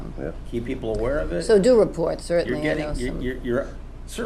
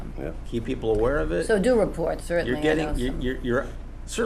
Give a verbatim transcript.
Yeah. Keep people aware of it. So do report, certainly. You're getting, you're, you're, you're